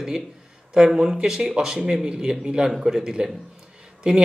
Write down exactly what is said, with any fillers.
দিয়ে তার মনকে সেই অসীমে মিলিয়ে মিলন করে দিলেন। তিনি